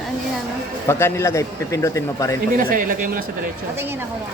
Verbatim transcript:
Ano yan? Pagka nilagay, pipindutin mo pa rin. Hindi na sa'yo, ilagay mo na sa diretso. Patingin ako.